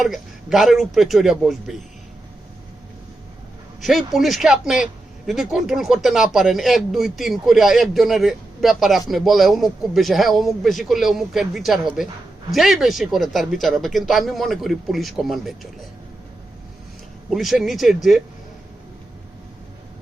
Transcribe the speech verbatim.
গাড়ির উপরে চড়ে বসবে। সেই পুলিশকে আপনি যদি কন্ট্রোল করতে না পারেন, এক দুই তিন করিয়া একজনের ব্যাপারে আপনি বলে অমুক খুব বেশি, হ্যাঁ অমুক বেশি করলে অমুকের বিচার হবে, যেই বেশি করে তার বিচার হবে। কিন্তু আমি মনে করি পুলিশ কমান্ডে চলে। পুলিশের নিচের যে